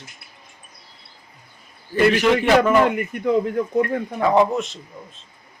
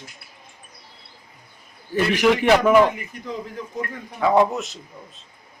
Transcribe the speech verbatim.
এই বিষয়ে কি আপনারা লিখিত অভিযোগ করবেন? হ্যাঁ, অবশ্যই অবশ্যই।